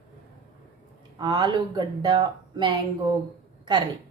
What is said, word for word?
ఆలుగడ్డ mango curry.